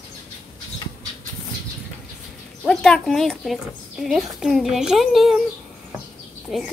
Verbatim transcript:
Вот так мы их прикрепим движением.